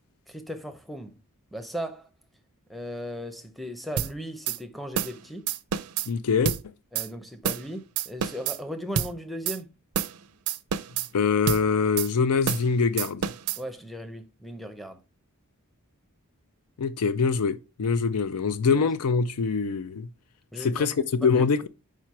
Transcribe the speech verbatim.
Christopher Froome. Bah ça, euh, c'était ça, lui, c'était quand j'étais petit. Ok. Euh, donc c'est pas lui. Euh, c'est- redis-moi le nom du deuxième. Euh, Jonas Vingegaard. Ouais, je te dirais lui, Vingegaard. Ok, bien joué. Bien joué, bien joué. On se demande comment tu... Je C'est presque à se pas mieux. demander.